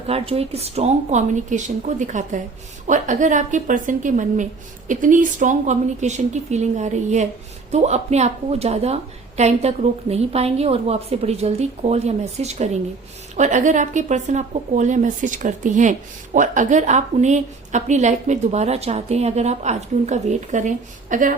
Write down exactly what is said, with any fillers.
Card जो एक strong communication को दिखाता है। और अगर आपके पर्सन के मन में इतनी स्ट्रॉन्ग कम्युनिकेशन की फीलिंग आ रही है तो अपने आप को वो ज्यादा टाइम तक रोक नहीं पाएंगे और वो आपसे बड़ी जल्दी कॉल या मैसेज करेंगे। और अगर आपके पर्सन आपको कॉल या मैसेज करते हैं और अगर आप उन्हें अपनी लाइफ में दोबारा चाहते हैं, अगर आप आज भी उनका वेट करें, अगर